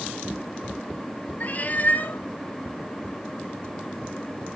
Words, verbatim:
(no speech)